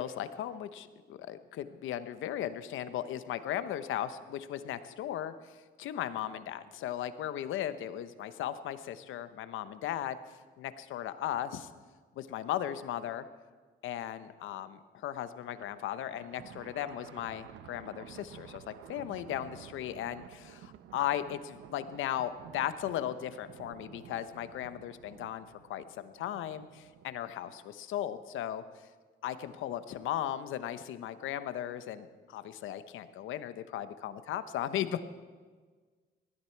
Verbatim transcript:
feels like home, which could be under very understandable, is my grandmother's house, which was next door to my mom and dad. So like where we lived, it was myself, my sister, my mom and dad. Next door to us was my mother's mother and um, her husband, my grandfather, and next door to them was my grandmother's sister. So it's like family down the street. And I, it's like now that's a little different for me because my grandmother's been gone for quite some time and her house was sold. So I can pull up to mom's and I see my grandmother's, and obviously I can't go in or they'd probably be calling the cops on me, but